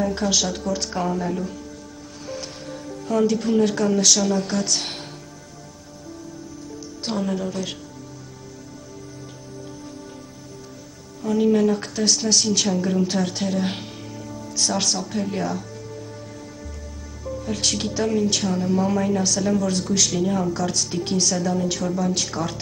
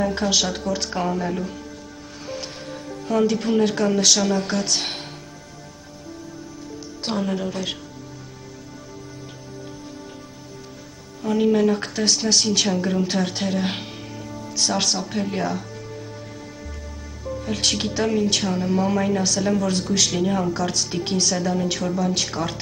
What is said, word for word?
Այնքան շատ գործ կա անելու։ Հանդիպումներ կան նշանակած։ Ծանր օրեր։ Անի մենակ տեսնես ինչ են գրում թերթերը։ Սարսափելի է։ Էլ չգիտեմ ինչ անեմ, մամային ասել եմ, որ զգույշ լինի հանկարծ տիկին Սեդան ինչ-որ բան չկարդա։